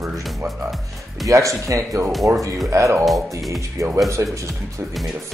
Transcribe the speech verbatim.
version and whatnot. But you actually can't go or view at all the H B O website, which is completely made of